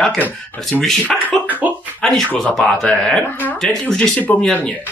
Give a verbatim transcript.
tak si můžeš jako Aničko za páté. Aha. Teď už jdeš si poměrně